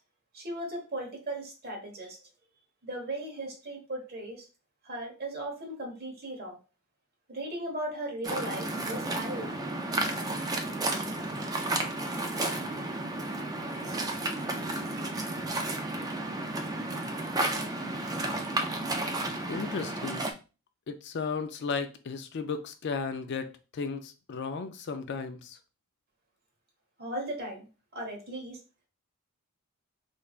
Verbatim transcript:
She was a political strategist. The way history portrays her is often completely wrong. Reading about her real life was eye opening. Interesting. It sounds like history books can get things wrong sometimes. All the time, or at least